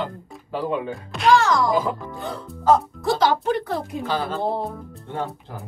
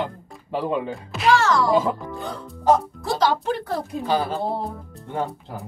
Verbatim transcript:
나도 갈래. 야! 어? 아! 그것도 아프리카 역캠이야. 누나 전 안